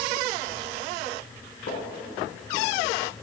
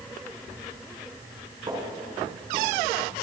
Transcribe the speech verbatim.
(no speech)